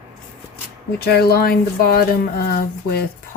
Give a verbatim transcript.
which I lined the bottom of with